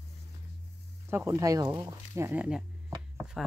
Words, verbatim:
ถ้าคนไทยเขาเนี่ยเนี่ยเนี่ยฝา